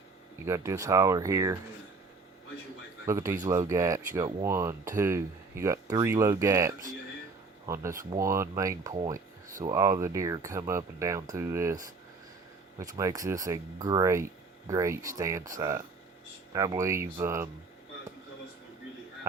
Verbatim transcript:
You got this hauler here. Look at these low gaps. You got one, two. You got three low gaps on this one main point. So all the deer come up and down through this, which makes this a great, great stand site. I believe um,